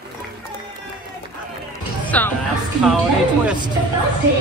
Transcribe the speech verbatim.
So, last holiday twist.